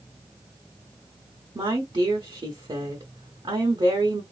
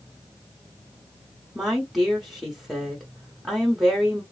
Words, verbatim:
"My dear," she said, "I am very